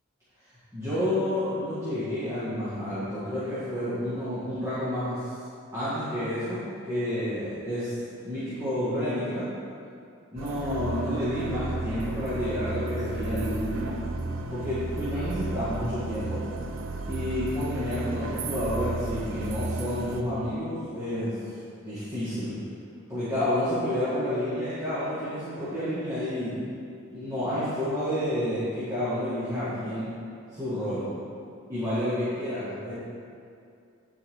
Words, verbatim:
Yo no llegué al más alto, creo que fue uno un rango más antes que eso, que es mítico Greninja. No, no le di más tiempo para llegar a lo que sería el último, porque primero necesitaba mucho tiempo y como tenía con otros jugadores así que no son tus amigos, es difícil, porque cada uno se pelea por la línea y cada uno tiene su propia línea y no hay forma de que cada uno elija bien su rol y vaya lo que quiera. Eh,